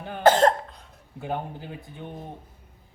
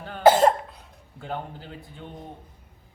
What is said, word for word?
ਨਾ ਗਰਾਊਂਡ ਦੇ ਵਿੱਚ ਜੋ